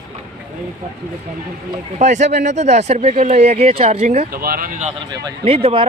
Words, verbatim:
ਭਾਈ ਸਾਹਿਬ ਇਹਨਾਂ ਤੋਂ ਦਸ ਰੁਪਏ ਕਿਲੋ ਹੈਗੇ ਚਾਰजिंग ਦੁਬਾਰਾ ਦੇ ਦਸ ਰੁਪਏ ਭਾਜੀ ਨਹੀਂ ਦੁਬਾਰਾ